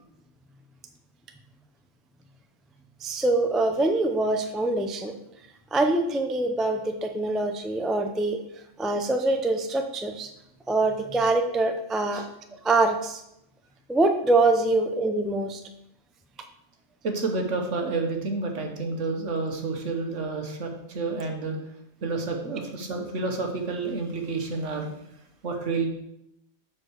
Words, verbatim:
So, uh, when you watch Foundation, are you thinking about the technology or the uh, societal structures or the character uh, arcs? What draws you in the most? It's a bit of uh, everything, but I think the uh, social uh, structure and the philosoph- uh, philosoph- philosophical implication are what really